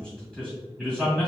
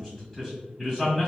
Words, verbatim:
Dus het is, jullie staan net